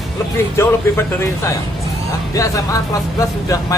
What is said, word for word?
lebih jauh lebih federasi saya. Nah, di S M A kelas sebelas sudah main